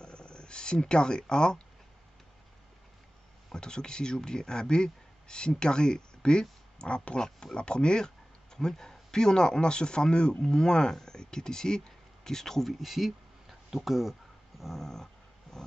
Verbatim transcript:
sin carré A. Attention qu'ici j'ai oublié un B. Sin carré B. Voilà pour la, la première formule. Puis on a, on a ce fameux moins qui est ici, qui se trouve ici. Donc euh, euh,